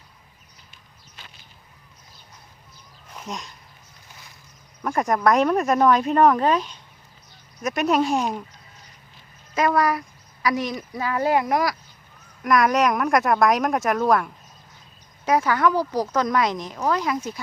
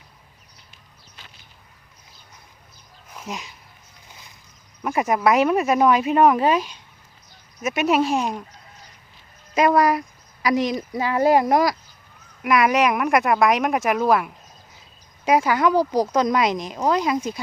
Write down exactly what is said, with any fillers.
เนี่ยมันก็จะใบมันก็จะน้อยพี่น้องเลยจะเป็นแห้งๆแต่ว่าอันนี้หน้าแรงเนาะหน้าแรงมันก็จะใบมันก็จะร่วงแต่ถ้าเฮาบ่ปลูกต้นไม้นี่โอ้ยหังสิ